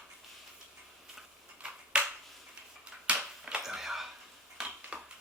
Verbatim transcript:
There we are.